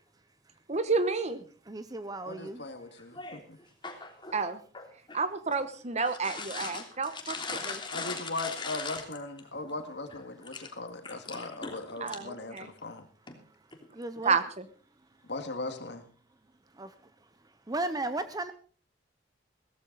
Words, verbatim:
What you mean? He said, "Why are you?" I'm just playing with you. Oh, I will throw snow at your ass. Don't fuck with me. I need to watch uh, wrestling. I was watching wrestling with what you call it. That's why I, I, I was oh, want to okay. answer the phone. You was watching? Watching wrestling. Of, wait a minute. What channel?